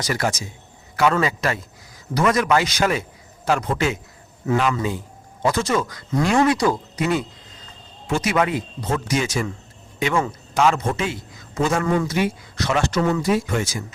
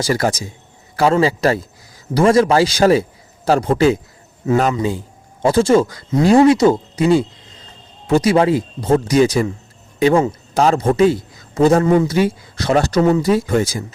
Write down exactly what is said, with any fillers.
মানুষের কাছে, কারণ একটাই, দু হাজার বাইশ সালে তার ভোটে নাম নেই, অথচ নিয়মিত তিনি প্রতিবারই ভোট দিয়েছেন এবং তার ভোটেই প্রধানমন্ত্রী, স্বরাষ্ট্রমন্ত্রী হয়েছেন।